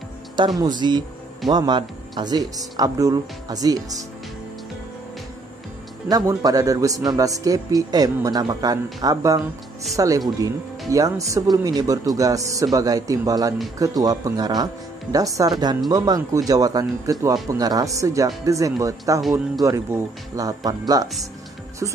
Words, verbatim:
Tarmuzi Muhammad Aziz Abdul Aziz. Namun pada dua ribu sembilan belas K P M menamakan Abang Salehuddin yang sebelum ini bertugas sebagai timbalan Ketua Pengarah Dasar dan memangku jawatan Ketua Pengarah sejak Desember tahun dua ribu delapan belas.